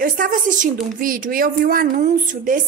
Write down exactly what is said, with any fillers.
Eu estava assistindo um vídeo e eu vi um anúncio desse